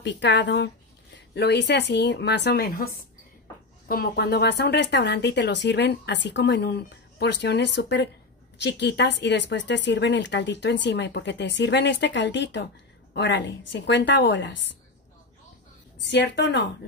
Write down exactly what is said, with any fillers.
picado. Lo hice así, más o menos, como cuando vas a un restaurante y te lo sirven así como en un porciones súper chiquitas y después te sirven el caldito encima. Y porque te sirven este caldito, órale, cincuenta bolas. ¿Cierto o no?